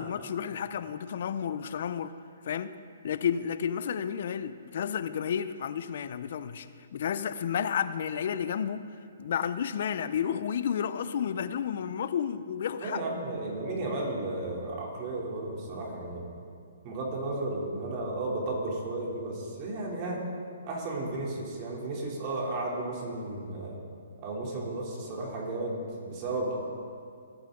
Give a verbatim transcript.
الماتش ويروح للحكم وده تنمر ومش تنمر، فاهم؟ لكن لكن مثلا لامين يامال بيتهزق من الجماهير ما عندوش مانع، بيطنش، بيتهزق في الملعب من اللعيبه اللي جنبه ما عندوش مانع، بيروح ويجي ويرقصهم ويبهدلهم ويمرمطهم وبياخد حقه. لامين يامال عقليه برضه الصراحه، يعني بغض النظر ان انا اه بطبل شويه بس يعني ها احسن من فينيسيوس. يعني فينيسيوس اه قعد موسم او موسم ونص الصراحه جامد بسبب